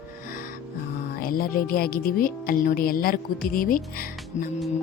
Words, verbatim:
ಎಲ್ಲ ರೆಡಿ ಆಗಿದ್ದೀವಿ. ಅಲ್ಲಿ ನೋಡಿ ಎಲ್ಲರೂ ಕೂತಿದ್ದೀವಿ. ನಮ್ಮ